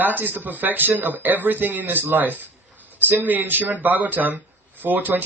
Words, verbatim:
That is the perfection of everything in this life. Similarly, in Srimad Bhagavatam four twenty.